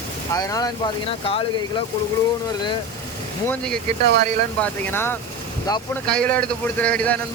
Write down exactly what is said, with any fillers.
அதனாலன்னு பார்த்தீங்கன்னா காலு கைக்கெல்லாம் குழு குழுன்னு வருது. மூஞ்சிக்கு கிட்ட வரையிலன்னு பார்த்தீங்கன்னா தப்புன்னு கையில் எடுத்து பிடிச்சிட வேண்டியதான்.